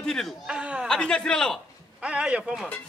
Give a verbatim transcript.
Adinya sira lawa. Aya ya fama.